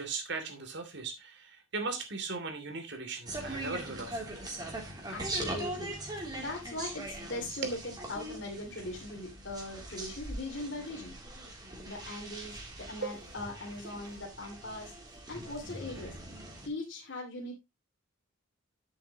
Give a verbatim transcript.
Just scratching the surface. There must be so many unique traditions Stop I have never heard of. Over the sun. Okay. So, that's why it's best to look at South American tradition, uh, tradition region by region. The Andes, the Ama- uh, Amazon, the Pampas, and coastal areas each have unique